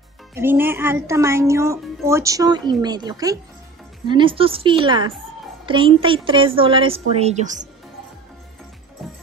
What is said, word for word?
Vine al tamaño ocho y medio, ¿ok? En estas filas, treinta y tres dólares por ellos.